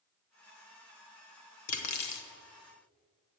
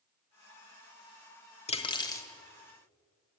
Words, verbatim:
(no speech)